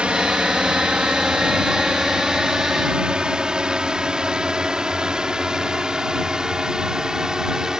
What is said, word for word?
(no speech)